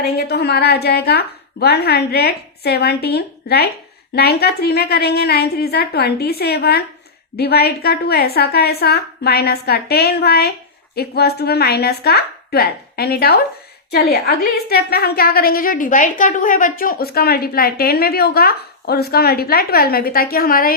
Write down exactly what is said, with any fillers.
करेंगे तो हमारा आ जाएगा one hundred seventeen, right. Nine का थ्री में करेंगे, नाइन थ्री जा ट्वेंटी सेवन, डिवाइड का टू ऐसा का ऐसा, माइनस का टेन वाई इक्वल्स टू में माइनस का ट्वेल्व। Any doubt? चलिए अगली स्टेप में हम क्या करेंगे, जो डिवाइड का टू है बच्चों उसका मल्टीप्लाई टेन में भी होगा और उसका मल्टीप्लाई ट्वेल्व में भी, ताकि हमारा